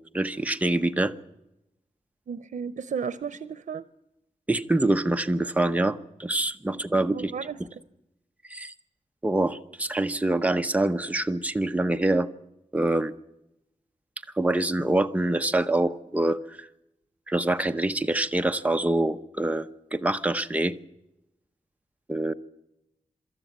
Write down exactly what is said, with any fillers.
So 'n richtiges Schneegebiet, ne? Okay. Bist du denn auch schon mal Ski gefahren? Ich bin sogar schon mal Ski gefahren, ja. Das macht sogar Wo wirklich war das denn? Boah, das kann ich sogar gar nicht sagen. Das ist schon ziemlich lange her. Ähm, aber bei diesen Orten ist halt auch, äh, das war kein richtiger Schnee, das war so äh, gemachter Schnee. Äh,